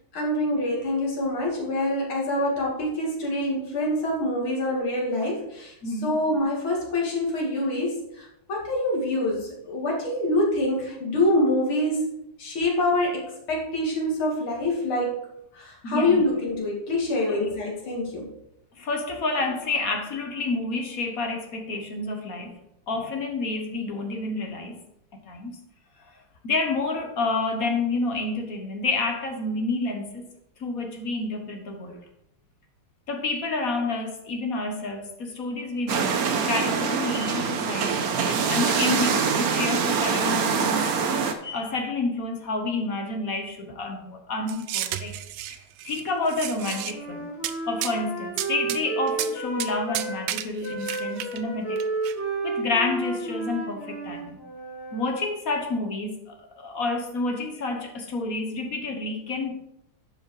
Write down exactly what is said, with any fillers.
I'm doing great, thank you so much. Well, as our topic is today influence of movies on real life, so my first question for you is what are your views? What do you think? Do movies shape our expectations of life? Like, how Yeah. you look into it? Please share your insights. Thank you. First of all, I'd say absolutely movies shape our expectations of life, often in ways we don't even realize at times. They are more uh, than you know entertainment. They act as mini lenses through which we interpret the world. The people around us, even ourselves, the stories we witness, the characters we empathize with, and the endings we fear for subtle, uh, subtle influence how we imagine life should unfold. unfold. Like, think about a romantic film. Or for instance, they, they often show love as magical, instant, cinematic, with grand gestures and perfect timing. Watching such movies uh, or watching such stories repeatedly can